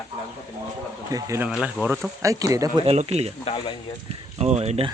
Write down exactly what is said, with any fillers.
এটা মেলা বড় তো আই কি রে এটা এলো কি লিগা ডাল ভাঙি গেছে ও এটা